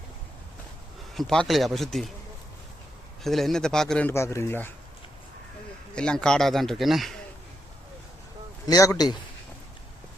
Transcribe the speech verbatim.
பார்க்கலையா அப்போ சுற்றி? இதில் என்னத்தை பார்க்குறேன்னு பார்க்குறீங்களா? எல்லாம் காடாக தான் இருக்கு என்ன இல்லையா குட்டி?